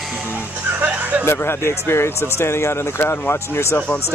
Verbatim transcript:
Mm-hmm. Never had the experience of standing out in the crowd and watching yourself on stage?